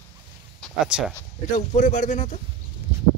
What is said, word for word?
আচ্ছা, এটা উপরে বাড়বে না তো?